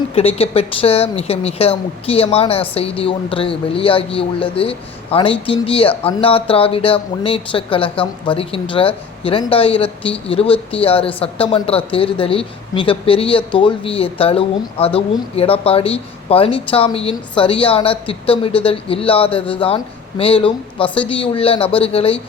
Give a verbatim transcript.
கிடைக்கப்பெற்ற மிக மிக முக்கியமான செய்தி ஒன்று வெளியாகியுள்ளது. அனைத்திந்திய அண்ணா திராவிட முன்னேற்றக் கழகம் வருகின்ற இரண்டாயிரத்தி இருபத்தி ஆறு சட்டமன்ற தேர்தலில் மிகப்பெரிய தோல்வியை தழுவும். அதுவும் எடப்பாடி பழனிசாமியின் சரியான திட்டமிடுதல் இல்லாததுதான். மேலும் வசதியுள்ள நபர்களை